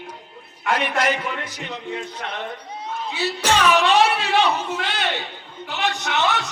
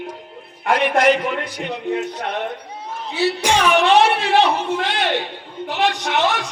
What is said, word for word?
আমি তাই বলেছি কিন্তু আমার বিনা হুকুমে তোমার সাহস